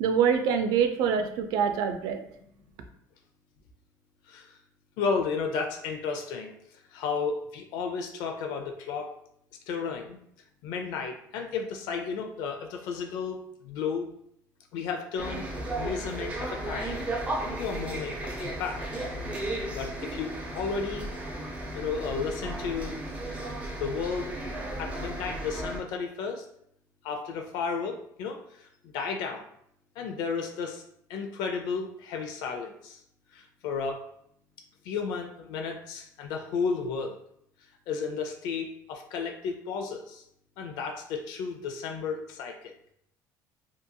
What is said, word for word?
The world can wait for us to catch our breath. Well, you know, that's interesting how we always talk about the clock stirring midnight, and if the side, you know, the, if the physical glow we have turned measurement of a time into a moment of impact. But if you already, you know, uh, listen to the world at midnight, December thirty-first, after the firework, you know, die down, and there is this incredible heavy silence for a few mon- minutes, and the whole world is in the state of collective pauses, and that's the true December cycle.